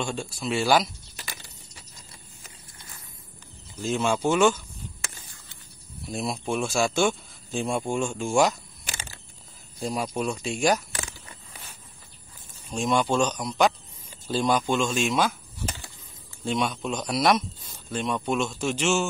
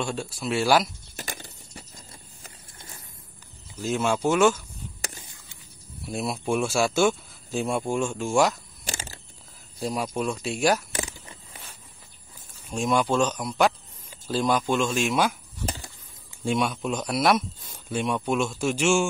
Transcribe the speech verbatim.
sembilan, lima puluh, lima puluh satu, lima puluh dua, lima puluh tiga, lima puluh empat, lima puluh lima, lima puluh enam, lima puluh tujuh.